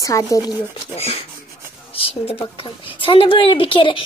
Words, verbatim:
sadeliği yok ya. Şimdi bakalım. Sen de böyle bir kere